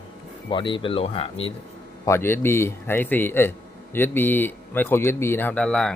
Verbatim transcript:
บอดี้เป็นโลหะมีพอร์ต ยู เอส บี Type C เอ้ย ยู เอส บี ไมโคร ยู เอส บี นะครับด้านล่าง